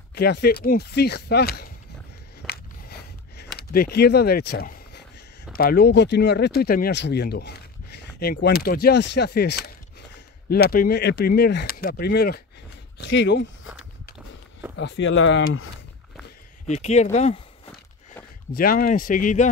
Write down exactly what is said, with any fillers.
que hace un zigzag de izquierda a derecha, para luego continuar recto y terminar subiendo. En cuanto ya se hace la primer, el primer, la primer giro hacia la izquierda, ya enseguida